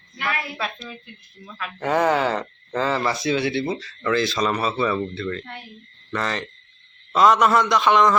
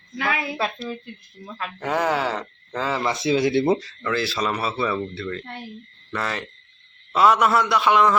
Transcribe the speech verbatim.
বাচি বাচি দিব আৰু এই চলাম শাকো বুদ্ধি কৰি নাই অঁ তহঁত খালা নহয়